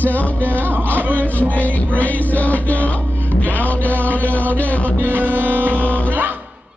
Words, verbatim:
Down, down, I want to make rain, down, down, down, down, down, down.